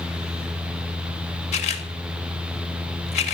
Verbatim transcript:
(no speech)